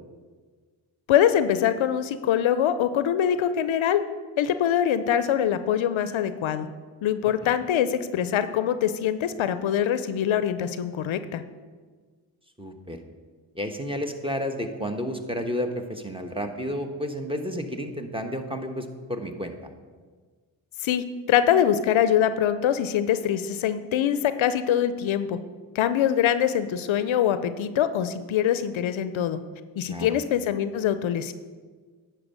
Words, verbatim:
Puedes empezar con un psicólogo o con un médico general. Él te puede orientar sobre el apoyo más adecuado. Lo importante es expresar cómo te sientes para poder recibir la orientación correcta. Súper. ¿Y hay señales claras de cuándo buscar ayuda profesional rápido, pues en vez de seguir intentando un cambio pues, por mi cuenta? Sí, trata de buscar ayuda pronto si sientes tristeza intensa casi todo el tiempo, cambios grandes en tu sueño o apetito o si pierdes interés en todo. Y si tienes Claro. pensamientos de autolesión